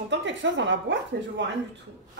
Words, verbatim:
J'entends quelque chose dans la boîte, mais je vois rien du tout.